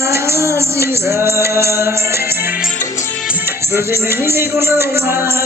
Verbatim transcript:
Terus ini ini